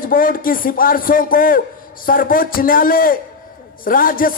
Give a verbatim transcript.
board की सिफारिशों को सर्वोच्च न्यायालय राज्य